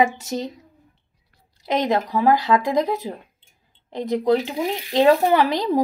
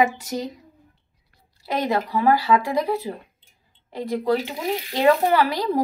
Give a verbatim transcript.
খাচ্ছি। এই দেখো আমার হাতে দেখেছো এই যে কইটুকুনি এরকম আমি